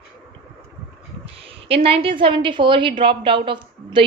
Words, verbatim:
In nineteen seventy-four, he dropped out of the